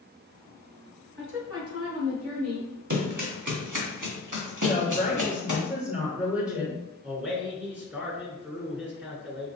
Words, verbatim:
I took my time on the journey. Self righteousness is not religion. A way he started through his calculations.